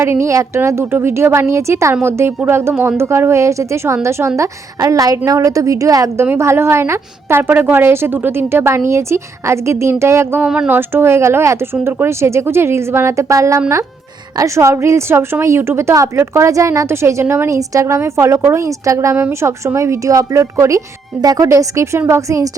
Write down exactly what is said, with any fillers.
পারিনি, একটা না দুটো ভিডিও বানিয়েছি, তার মধ্যেই পুরো একদম অন্ধকার হয়ে এসেছে সন্ধ্যা সন্ধ্যা, আর লাইট না হলে তো ভিডিও একদমই ভালো হয় না। তারপরে ঘরে এসে দুটো তিনটে বানিয়েছি। আজকে দিনটাই একদম আমার নষ্ট হয়ে গেল, এত সুন্দর করে সেজে গুজে রিলস বানাতে পারলাম না। আর সব রিলস সবসময় ইউটিউবে তো আপলোড করা যায় না, তো সেই জন্য আমার ইনস্টাগ্রামে ফলো করো, ইনস্টাগ্রামে আমি সবসময় ভিডিও আপলোড করি। দেখো ডেসক্রিপশন বক্সে